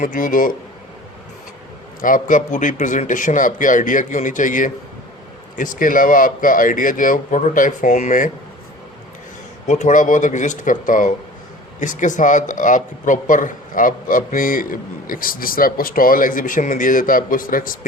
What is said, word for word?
मौजूद हो, आपका पूरी प्रेजेंटेशन आपके आइडिया की होनी चाहिए। इसके अलावा आपका आइडिया जो है वो प्रोटोटाइप फॉर्म में वो थोड़ा बहुत एग्जिस्ट करता हो। इसके साथ आप प्रॉपर आप अपनी जिस तरह आपको स्टॉल एग्जीबिशन में दिया जाता है, आपको इस तरह